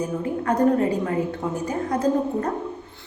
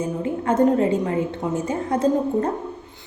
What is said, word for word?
ನೋಡಿ ಅದನ್ನು ರೆಡಿ ಮಾಡಿ ಇಟ್ಕೊಂಡಿದ್ದೆ. ಅದನ್ನು ಕೂಡ